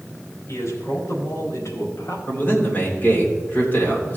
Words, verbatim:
He has brought them all into a power. From within the main gate drifted out